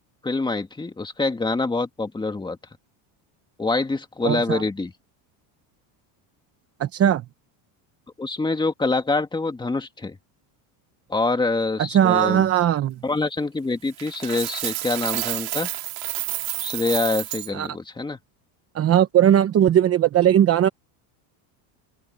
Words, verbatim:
Film आई थी, उसका एक गाना बहुत पॉपुलर हुआ था, वाई दिस कौन सा? कोलावेरिडी। अच्छा। उसमें जो कलाकार थे वो धनुष थे, और अ, स- अच्छा, हाँ हाँ हाँ। कमल हसन की बेटी थी श्रेयस, क्या नाम था उनका, श्रेया ऐसे ही करके हाँ कुछ है ना। हाँ, पूरा नाम तो मुझे भी नहीं पता, लेकिन गाना